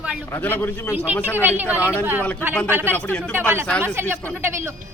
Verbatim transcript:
ప్రజల గురించి మేము సమస్యలు అడిగితే రావడానికి వాళ్ళకి ఇబ్బంది అవుతున్నప్పుడు ఎందుకు వాళ్ళు శాలరీస్ తీసుకోవాలి?